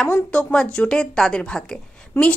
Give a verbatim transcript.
এমন তোকমা জোটে তাদের ভাগ্যে।